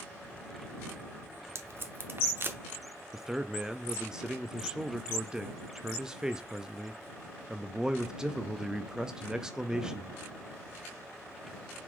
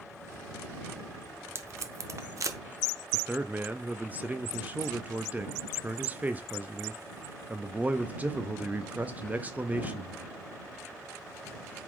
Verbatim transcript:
The third man, who had been sitting with his shoulder toward Dick, turned his face presently, and the boy with difficulty repressed an exclamation.